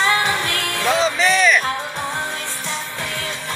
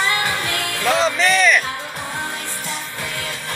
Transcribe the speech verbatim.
Love me.